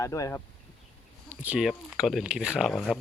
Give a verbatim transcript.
ด้วยครับโอเคครับก่อนอื่นกินข้าวกันครับ